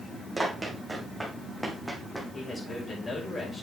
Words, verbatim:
He has moved in no direction.